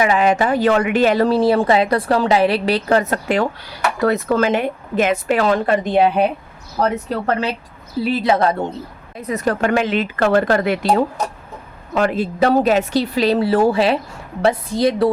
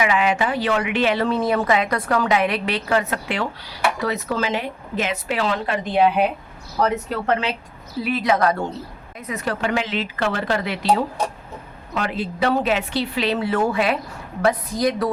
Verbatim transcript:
चढ़ाया था, ये ऑलरेडी एल्युमिनियम का है तो इसको हम डायरेक्ट बेक कर सकते हो। तो इसको मैंने गैस पे ऑन कर दिया है और इसके ऊपर मैं लीड लगा दूंगी। इसके ऊपर मैं लीड कवर कर देती हूँ और एकदम गैस की फ्लेम लो है। बस ये दो